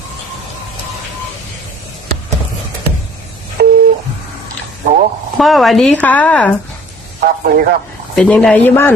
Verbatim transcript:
โอ้พ่อสวัสดีค่ะครับสวัสดีครับเป็นยังไงยี่บ้าน